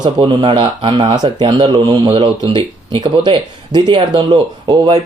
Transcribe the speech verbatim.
మోసపోనున్నాడా అన్న ఆసక్తి అందరిలోనూ మొదలవుతుంది. ఇకపోతే ద్వితీయార్థంలో ఓవైపు